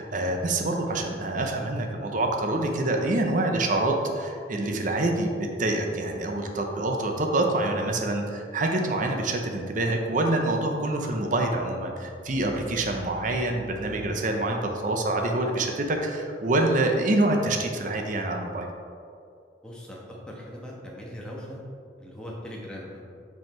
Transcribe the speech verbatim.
آآ بس برضه عشان أفهم منّك الموضوع أكتر، قُل لي كده إيه أنواع الإشعارات اللي في العادي بتضايقك يعني أو التطبيقات والتطبيقات معيّنة مثلًا، حاجات معيّنة بتشتِّت انتباهك والّا الموضوع كُلّه في الموبايل عمومًا؟ في application معيّن، برنامج رسايل معيّن أنت بتتواصل عليه هو اللي بيشتِّتك والّا إيه نوع التشتيت في العادي يعني على الموبايل؟ بُص، أنا أكتر حاجة بقى بتعمل لي روشة اللي هو التليجرام ده.